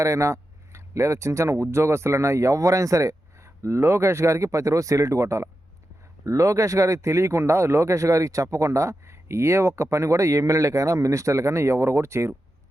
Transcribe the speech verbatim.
అయినా లేదా చిన్న చిన్న ఉద్యోగస్తులైనా ఎవరైనా సరే లోకేష్ గారికి ప్రతిరోజు సెల్యూట్ కొట్టాలి. లోకేష్ గారికి తెలియకుండా, లోకేష్ గారికి చెప్పకుండా ఏ ఒక్క పని కూడా ఎమ్మెల్యేలకైనా మినిస్టర్లకైనా ఎవరు కూడా చేయరు.